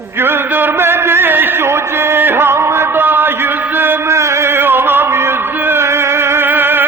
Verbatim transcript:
Güldürmedi şu cihanda yüzümü anam yüzü.